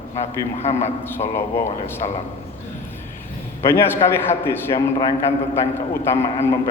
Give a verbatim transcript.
Nabi Muhammad shallallahu alaihi wasallam. Banyak sekali hadis yang menerangkan tentang keutamaan membaca